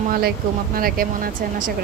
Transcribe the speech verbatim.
আসসালামু আলাইকুম, আপনারা কেমন আছেন? আশা করি